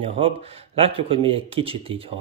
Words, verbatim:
A hab. Látjuk, hogy még egy kicsit így hal.